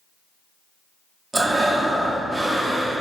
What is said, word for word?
(no speech)